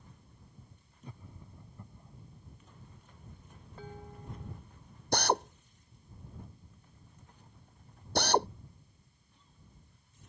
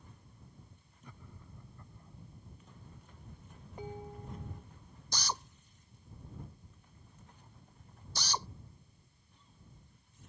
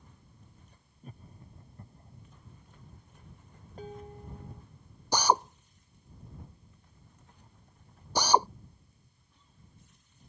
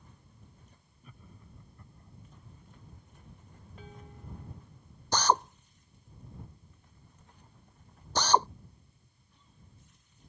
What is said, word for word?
(no speech)